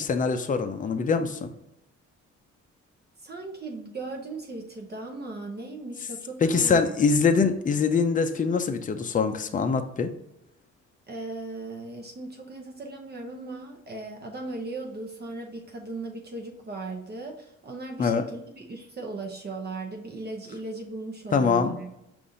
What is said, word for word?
senaryosu var onun. Onu biliyor musun? Sanki gördüm Twitter'da ama neymiş o çok Peki sen merak. izledin, izlediğinde film nasıl bitiyordu son kısmı? Anlat bir. Ee, şimdi çok net hatırlamıyorum ama e, adam ölüyordu. Sonra bir kadınla bir çocuk vardı. Onlar bir Evet. şekilde bir üste ulaşıyorlardı. Bir ilacı ilacı bulmuş oluyorlar. Tamam.